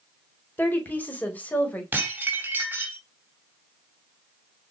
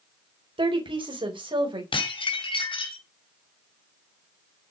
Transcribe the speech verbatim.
thirty pieces of silver